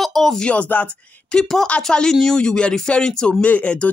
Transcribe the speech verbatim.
obvious that people actually knew you were referring to May Edochie.